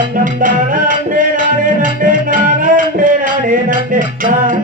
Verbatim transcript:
நந்தானே நானே நந்தே நானே நானே நந்தே